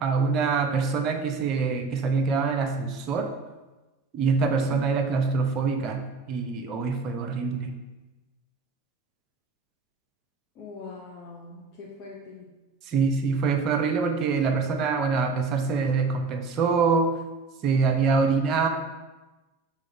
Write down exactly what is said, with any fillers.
a una persona que se, que se había quedado en el ascensor y esta persona era claustrofóbica y hoy fue horrible. Wow, qué fuerte. Sí, sí, fue, fue horrible porque la persona, bueno, a pesar se descompensó, se había orinado